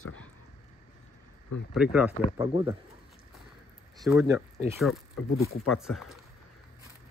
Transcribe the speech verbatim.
Прекрасная погода. Сегодня еще буду купаться